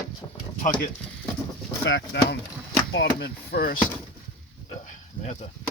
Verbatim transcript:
tug it back down bottom end first. Uh, I may have to